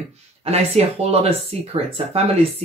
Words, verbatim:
And I see a whole lot of secrets, a family secret.